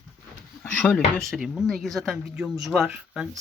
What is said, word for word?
Şöyle göstereyim. Bununla ilgili zaten videomuz var. Ben